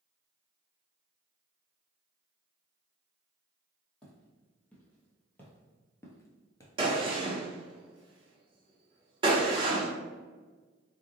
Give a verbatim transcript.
(no speech)